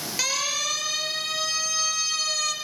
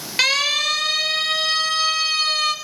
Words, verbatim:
(no speech)